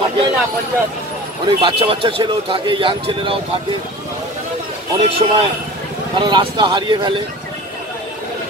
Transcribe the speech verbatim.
অনেক বাচ্চা বাচ্চা ছেলেও থাকে, ইয়াং ছেলেরাও থাকে, অনেক সময় তারা রাস্তা হারিয়ে ফেলে।